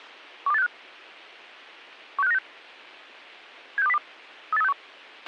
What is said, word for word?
(no speech)